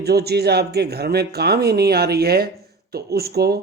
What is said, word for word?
जो चीज़ आपके घर में काम ही नहीं आ रही है तो उसको